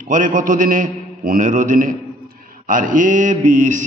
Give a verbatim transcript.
করে কত দিনে? পনেরো দিনে। আর এ বি সি